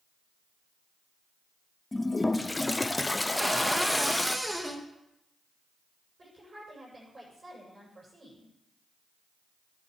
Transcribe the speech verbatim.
But it can hardly have been quite sudden and unforeseen.